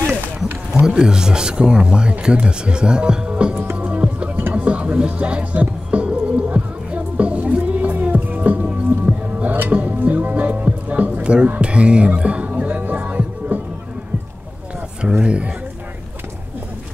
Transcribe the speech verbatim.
What is the score? My goodness, is that? Thirteen to three.